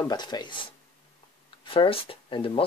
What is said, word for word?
combat phase. First and the most